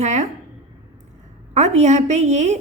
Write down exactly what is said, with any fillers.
है। अब यहाँ पे ये